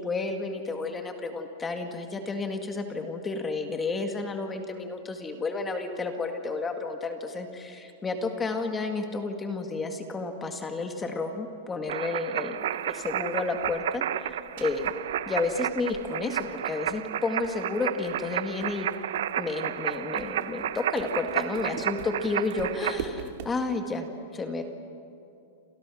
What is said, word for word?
Vuelven y te vuelven a preguntar, y entonces ya te habían hecho esa pregunta y regresan a los veinte minutos y vuelven a abrirte la puerta y te vuelven a preguntar. Entonces me ha tocado ya en estos últimos días así como pasarle el cerrojo, ponerle el, el- el seguro a la puerta, eh, y a veces ni con eso, porque a veces pongo el seguro y entonces viene y me, me, me, me toca la puerta, ¿no? Me hace un toquido y yo, ay, ya, se me